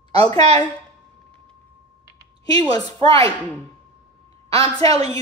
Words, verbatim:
Okay? He was frightened. I'm telling you.